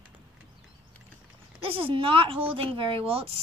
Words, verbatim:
This is not holding very well. It's